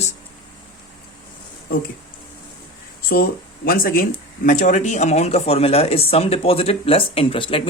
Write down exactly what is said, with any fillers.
Okay, so once again maturity amount का formula is sum deposited plus interest. Let me